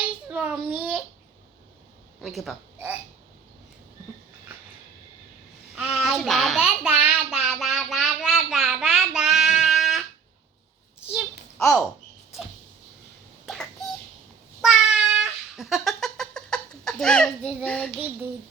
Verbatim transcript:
Mommy. Like pa. Ah, da da da da da da da da da. Chip. Oh. Ba. Do do do do.